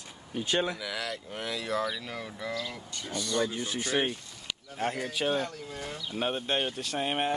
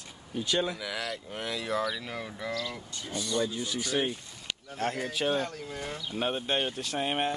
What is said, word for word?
You chilling? Nah, man, you already know, dog. I'm what U C C. Out here chilling. Another day with the same ass.